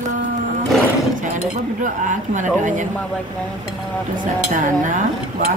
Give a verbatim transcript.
Jangan lupa berdoa. Gimana doanya? Dosa tanah.